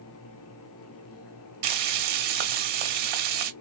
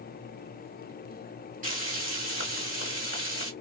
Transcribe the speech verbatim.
(no speech)